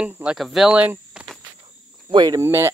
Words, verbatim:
like a villain. Wait a minute.